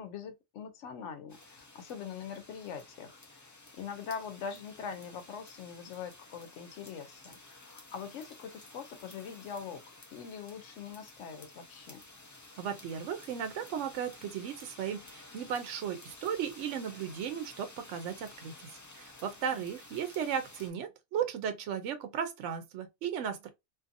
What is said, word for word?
безэмоционально, особенно на мероприятиях. Иногда вот даже нейтральные вопросы не вызывают какого-то интереса. А вот есть ли какой-то способ оживить диалог? Или лучше не настаивать вообще? Во-первых, иногда помогает поделиться своим небольшой историей или наблюдением, чтобы показать открытость. Во-вторых, если реакции нет, лучше дать человеку пространство и не настраивать